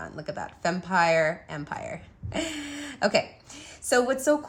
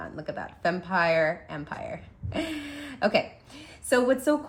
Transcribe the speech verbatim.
Look at that, Fempire Empire. Okay, so what's so